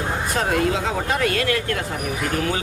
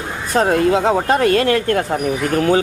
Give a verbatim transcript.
Sir ಇವಾಗ ಒಟ್ಟಾರೆ ಏನು ಹೇಳ್ತೀರಾ ಸರ್ ನೀವು ಇದ್ರ ಮೂಲಕ?